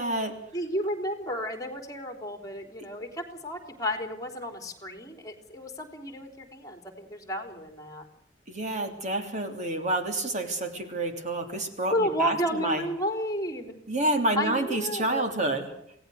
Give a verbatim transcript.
that You remember, and they were terrible, but it, you know, it kept us occupied, and it wasn't on a screen. It, it was something you do with your hands. I think there's value in that. Yeah, definitely. Wow, this is like such a great talk. This brought me Little walk back to down my, memory lane. yeah, my I nineties know. childhood.